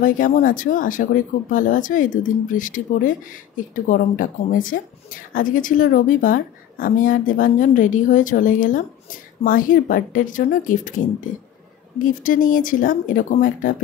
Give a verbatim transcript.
সবাই কেমন আছো? আশা করি খুব ভালো আছো। এই দুদিন বৃষ্টি পড়ে একটু গরমটা কমেছে। আজকে ছিল রবিবার, আমি আর দেবাঞ্জন রেডি হয়ে চলে গেলাম মাহির বার্থডের জন্য গিফট কিনতে। গিফটে নিয়েছিলাম এরকম একটা